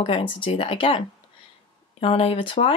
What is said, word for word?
We're going to do that again. Yarn over twice.